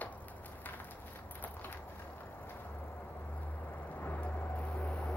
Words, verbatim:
(no speech)